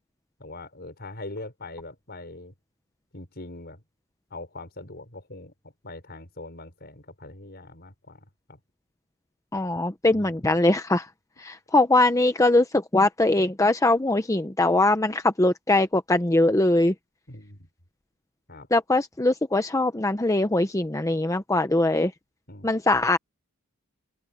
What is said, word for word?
แต่ว่าเออถ้าให้เลือกไปแบบไปจริงๆแบบเอาความสะดวกก็คงออกไปทางโซนบางแสนกับพัทยามากกว่าครับอ๋อเป็นเหมือนกันเลยค่ะเพราะว่านี่ก็รู้สึกว่าตัวเองก็ชอบหัวหินแต่ว่ามันขับรถไกลกว่ากันเยอะเลยอืมครับแล้วก็รู้สึกว่าชอบน้ำทะเลหัวหินอะไรอย่างนี้มากกว่าด้วยอืมมันสะอาด